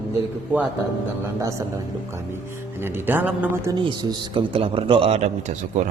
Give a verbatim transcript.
menjadi kekuatan dan landasan dalam hidup kami. Hanya di dalam nama Tuhan Yesus kami telah berdoa dan mengucap syukur.